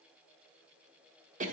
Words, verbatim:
(no speech)